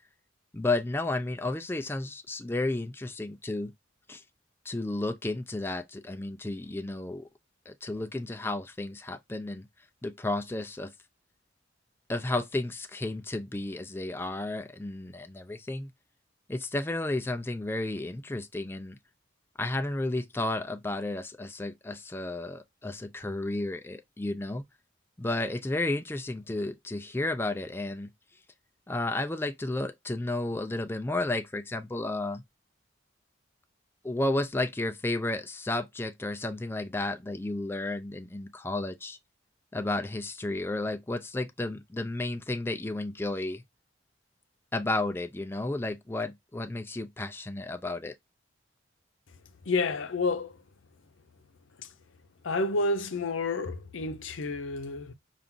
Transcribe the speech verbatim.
But no, I mean, obviously, it sounds s- very interesting to to look into that. I mean, to you know, uh, to look into how things happen and the process of of how things came to be as they are and and everything. It's definitely something very interesting, and I hadn't really thought about it as as a as a as a career, eh, you know. But it's very interesting to to hear about it, and uh, I would like to look to know a little bit more. Like, for example, uh, what was like your favorite subject or something like that that you learned in, in college about history, or like what's like the the main thing that you enjoy about it, you know? Like what what makes you passionate about it? Yeah, well, I was more into